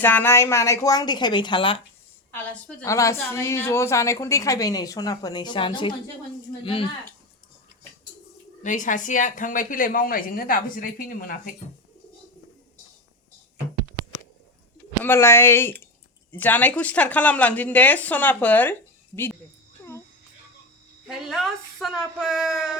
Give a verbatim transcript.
जानाय मानायखौ आं देखायबाय थाला आलासि ज' जानायखौ देखायबाय नै सनाफोर नै जानोसै नै सासेया थांलाय फैलाय मावनायजोंनो दाबो जिरायफैनो मोनाखै होमबालाय जानायखौ स्टार्ट खालामलांदिन दे सनाफोर हेल' सनाफोर